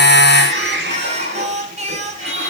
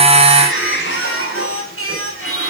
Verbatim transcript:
(no speech)